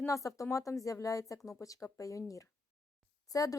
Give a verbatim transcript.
У нас автоматом з'являється кнопочка Payoneer. Це